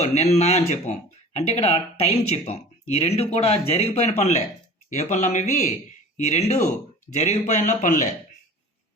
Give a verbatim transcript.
నిన్న అని చెప్పాం, అంటే ఇక్కడ టైం చెప్పాం. ఈ రెండు కూడా జరిగిపోయిన పనులే. ఏ పనులు ఇవి? ఈ రెండు జరిగిపోయిన పనులే.